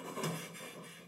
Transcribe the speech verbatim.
(no speech)